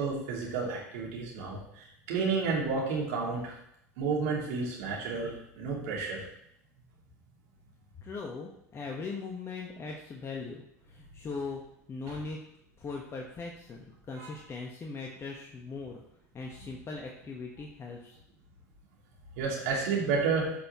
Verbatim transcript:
physical activities now. Cleaning and walking count, movement feels natural, no pressure. True, every movement adds value, so no need for perfection. Consistency matters more, and simple activity helps. Yes, I sleep better